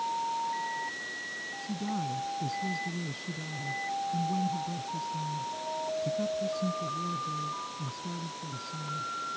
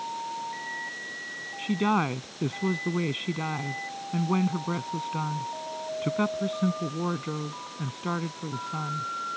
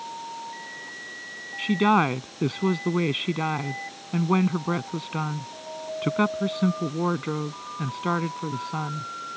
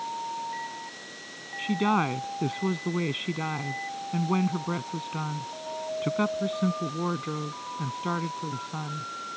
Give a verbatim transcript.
She died, this was the way she died, and when her breath was done, took up her simple wardrobe and started for the sun.